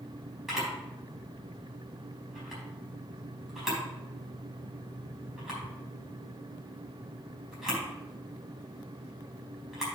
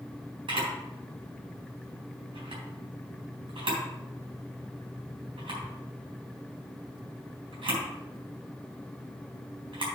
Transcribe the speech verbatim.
(no speech)